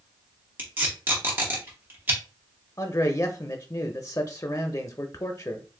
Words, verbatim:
Andrei Yefimych knew that such surroundings were torture.